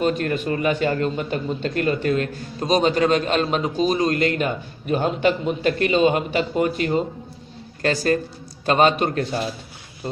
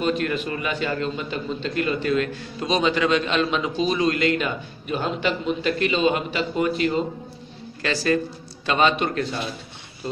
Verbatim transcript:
पहुँची रसूलुल्लाह से आगे उम्मत तक मुंतकिल होते हुए, तो वो मतलब है कि अल मनकूलु इलैना, जो हम तक मुंतकिल हो, हम तक पहुँची हो, कैसे? तवातुर के साथ।